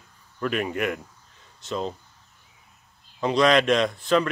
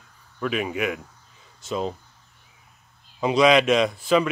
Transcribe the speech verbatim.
we're doing good. So I'm glad uh, somebody